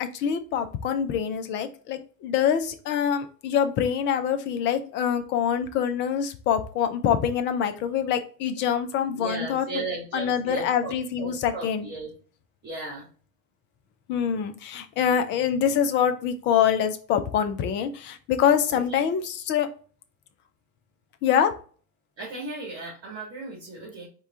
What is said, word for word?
Actually, popcorn brain is like like does um, your brain ever feel like uh, corn kernels popcorn popping in a microwave? Like you jump from one Yes, thought yeah, to like just another yeah, every pop, few pop, pop, seconds. yeah, yeah. Hmm. Uh, and this is what we call as popcorn brain because Okay, sometimes, uh, yeah. I can hear you. I, I'm agreeing with you. Okay.